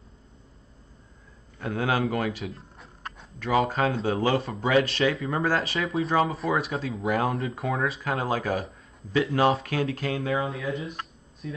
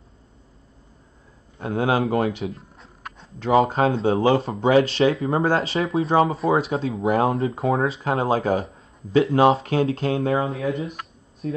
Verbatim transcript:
And then I'm going to draw kind of the loaf of bread shape. You remember that shape we've drawn before? It's got the rounded corners, kind of like a bitten off candy cane there on the edges.